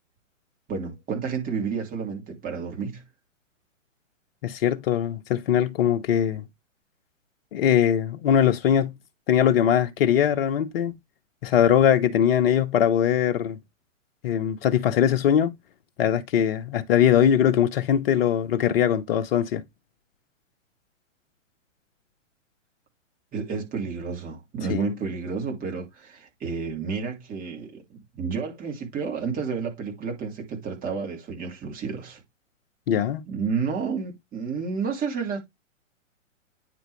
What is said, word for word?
Bueno, ¿cuánta gente viviría solamente para dormir? Es cierto, si al final como que eh, uno de los sueños tenía lo que más quería realmente, esa droga que tenían ellos para poder em, satisfacer ese sueño, la verdad es que hasta el día de hoy yo creo que mucha gente lo, lo querría con toda su ansia. Es, es peligroso, es muy Sí, peligroso, pero eh, mira que yo al principio, antes de ver la película, pensé que trataba de sueños lúcidos. ya, No, no se relata.